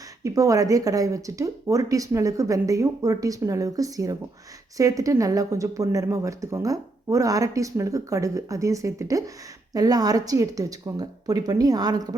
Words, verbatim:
இப்போ ஒரு அதே கடாய் வச்சுட்டு ஒரு டீஸ்பூன் அளவுக்கு வெந்தயம், ஒரு டீஸ்பூன் அளவுக்கு சீரகம் சேர்த்துட்டு நல்லா கொஞ்சம் பொன்னிறமாக வறுத்துக்கோங்க. ஒரு அரை டீஸ்பூன் அளவுக்கு கடுகு அதையும் சேர்த்துட்டு நல்லா அரைச்சி எடுத்து வச்சுக்கோங்க. பொடி பண்ணி ஆனதுக்கப்புறம்